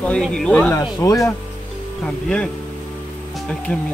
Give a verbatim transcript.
En la suya también. Es que mi